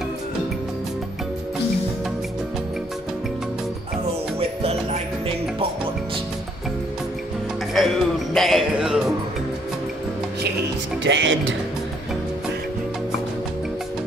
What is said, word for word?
Oh, with the lightning bolt. Oh no, she's dead.